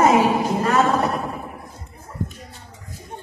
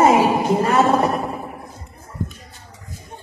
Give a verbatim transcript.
Baiklah.